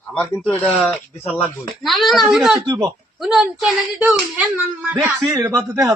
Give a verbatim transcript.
আমার কিন্তু এটা বিচার লাগবে। না না না, তুই বল। উনি চেনে দিও, হ্যাঁ না না। দেখছি এর বাদে